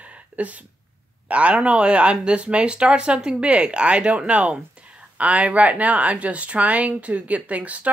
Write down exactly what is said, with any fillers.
This, I don't know, I'm, this may start something big. I don't know. I, right now, I'm just trying to get things started.